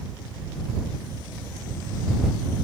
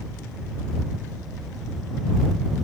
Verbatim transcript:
(no speech)